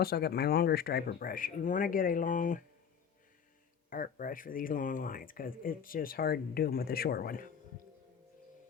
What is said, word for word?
Also, I got my longer striper brush. You want to get a long art brush for these long lines because it's just hard to do them with a short one.